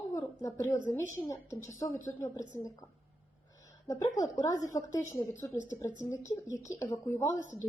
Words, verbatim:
договору на період заміщення тимчасово відсутнього працівника. Наприклад, у разі фактичної відсутності працівників, які евакуювалися до